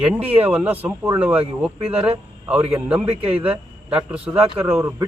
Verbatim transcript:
N D ಎವನ್ನ ಸಂಪೂರ್ಣವಾಗಿ ಒಪ್ಪಿದ್ದಾರೆ. ಅವರಿಗೆ ನಂಬಿಕೆ ಇದೆ. ಡಾಕ್ಟರ್ ಸುಧಾಕರ್ ಅವರು